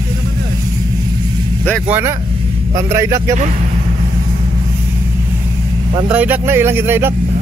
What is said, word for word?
Dek, kuana pan dry duck ya pun. Pan dry duck na ilang dry duck.